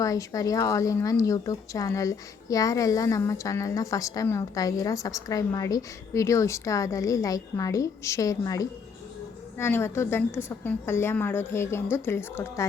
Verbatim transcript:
Aishwarya all in one YouTube channel. ಯಾರೆಲ್ಲ ನಮ್ಮ ಚಾನಲ್ನ ಫಸ್ಟ್ ಟೈಮ್ ನೋಡ್ತಾ ಇದ್ದೀರಾ ಸಬ್ಸ್ಕ್ರೈಬ್ ಮಾಡಿ, ವಿಡಿಯೋ ಇಷ್ಟ ಆದಲ್ಲಿ ಲೈಕ್ ಮಾಡಿ, ಶೇರ್ ಮಾಡಿ. ನಾನಿವತ್ತು ದಂಟು ಸೊಪ್ಪಿನ ಪಲ್ಯ ಮಾಡೋದು ಹೇಗೆ ಎಂದು ತಿಳಿಸ್ಕೊಡ್ತಾ